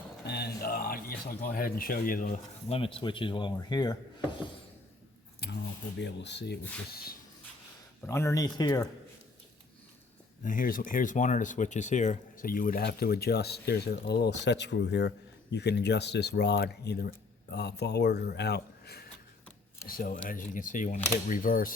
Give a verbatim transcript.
And uh, I guess I'll go ahead and show you the limit switches while we're here. I don't know if we'll be able to see it with this, but underneath here, and here's here's one of the switches here. So you would have to adjust. There's a, a little set screw here. You can adjust this rod either uh, forward or out. So as you can see, when I hit reverse,